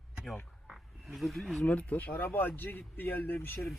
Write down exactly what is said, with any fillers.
Yok. Burada bir İzmarit var. Araba acıya gitti geldi hemşerim.